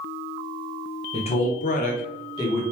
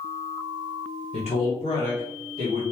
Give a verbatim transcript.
They told Braddock they would